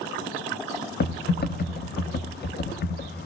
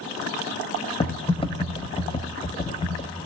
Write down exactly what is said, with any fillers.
(no speech)